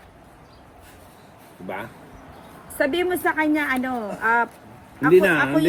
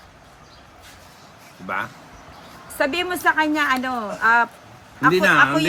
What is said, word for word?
Diba? Sabi mo sa kanya, ano, uh, hindi ako, na. Ako